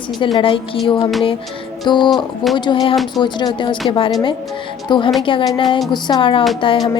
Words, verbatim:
किसी से लड़ाई की हो हमने, तो वो जो है हम सोच रहे होते हैं उसके बारे में। तो हमें क्या करना है, गुस्सा आ रहा होता है हमें